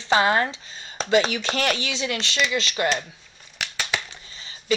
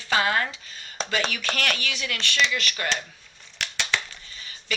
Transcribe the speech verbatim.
refined, but you can't use it in sugar scrub